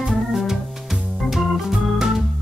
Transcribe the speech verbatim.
(no speech)